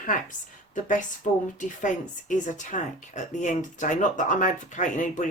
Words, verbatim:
perhaps the best form of defence is attack at the end of the day. Not that I'm advocating anybody